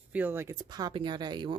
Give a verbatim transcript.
feel like it's popping out at you